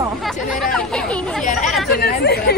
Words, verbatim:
Cenerentola. Sì, era Cenerentola.